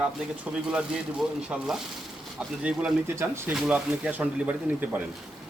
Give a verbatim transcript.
আপনাকে ছবিগুলো দিয়ে দেবো ইনশাল্লাহ। আপনি যেগুলো নিতে চান সেগুলো আপনি ক্যাশ অন ডেলিভারিতে নিতে পারেন।